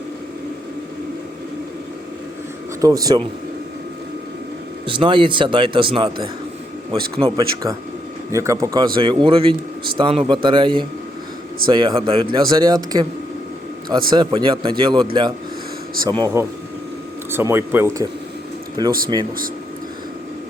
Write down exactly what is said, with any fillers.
Хто в цьому знається, дайте знати. Ось кнопочка, яка показує уровень стану батареї. Це, я гадаю, для зарядки, а це, понятне діло, для самого, самої пилки. Плюс-мінус.